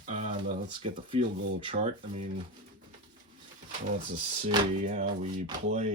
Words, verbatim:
And uh, let's get the field goal chart. I mean, let's just see how we play.